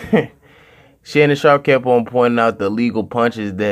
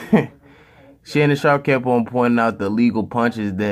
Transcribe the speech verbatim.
Shannon Sharpe kept on pointing out the illegal punches that